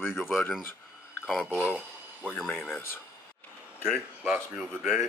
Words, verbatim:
League of Legends. Comment below what your main is. Okay, last meal of the day.